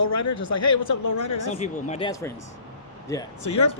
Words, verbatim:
Lowrider? Just like, hey, what's up, Lowrider? Some people, my dad's friends. Yeah. So you're